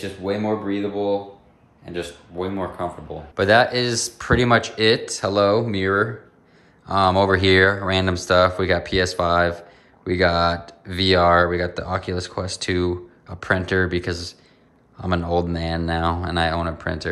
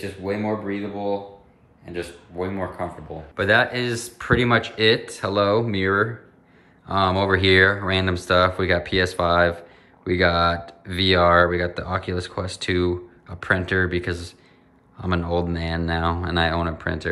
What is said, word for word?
Just way more breathable and just way more comfortable. But that is pretty much it. Hello, mirror. Um, over here, random stuff. We got P S five, we got V R, we got the Oculus Quest two, a printer because I'm an old man now and I own a printer.